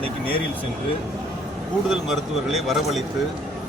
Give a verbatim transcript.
இன்னைக்கு நேரில் சென்று கூடுதல் மருத்துவர்களை வரவழைத்து